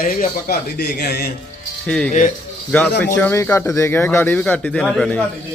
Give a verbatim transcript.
ਇਹ ਵੀ ਆਪਾਂ ਘੱਟ ਹੀ ਦੇ ਕੇ ਆਏ ਆ। ਠੀਕ ਹੈ, ਗਾ ਪਿੱਛੋਂ ਵੀ ਘੱਟ ਦੇ ਗਏ, ਗਾੜੀ ਵੀ ਘੱਟ ਹੀ ਦੇਣੀ ਪੈਣੀ।